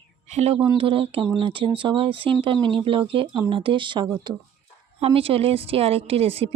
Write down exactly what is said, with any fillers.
Hello বন্ধুরা, কেমন আছেন সবাই? সিম্পল মিনি ব্লগে আপনাদের স্বাগত। আমি চলে এসেছি আরেকটি রেসিপি